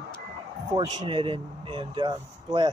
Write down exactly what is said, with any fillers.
fortunate and, and um, blessed.